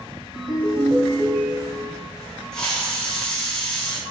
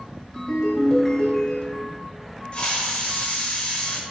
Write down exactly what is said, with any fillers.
(no speech)